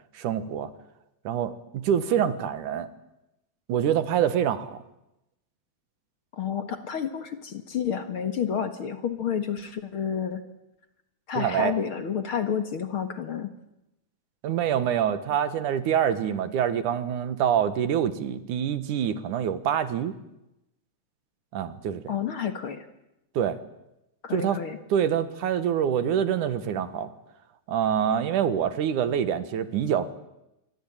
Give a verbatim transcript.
生活，然后就非常感人。我觉得他拍的非常好。哦，他他一共是几季啊？每一季多少集？会不会就是太 heavy 了？如果太多集的话，可能没有没有。他现在是第二季嘛，第二季刚到第六集，第一季可能有八集。啊，就是这样。哦，那还可以。对，就是他，对他拍的，就是我觉得真的是非常好。啊、呃，因为我是一个泪点其实比较